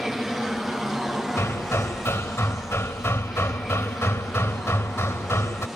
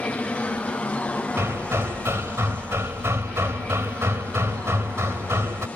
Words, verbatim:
(no speech)